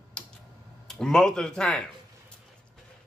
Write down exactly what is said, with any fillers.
most of the time.